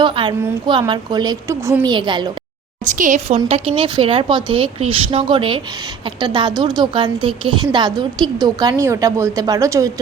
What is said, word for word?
আর মুঙ্কু আমার কোলে একটু ঘুমিয়ে গেল। আজকে ফোনটা কিনে ফেরার পথে কৃষ্ণনগরের একটা দাদুর দোকান থেকে, দাদুর ঠিক দোকানই ওটা বলতে পারো, চৈত্র